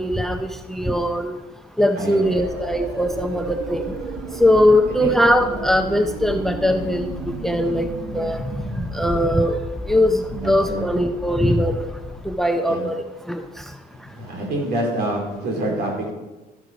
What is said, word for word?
lavishly or luxurious life or some other thing. So to have a best and better health, we can like uh, uh, use those money for even to buy organic foods. I think that's the closer topic